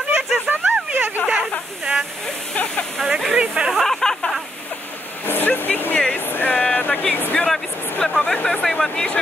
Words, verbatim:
Wiecie, za nami ewidentnie. Ale creeper, z wszystkich miejsc e, takich zbiorowisk sklepowych to jest najładniejsze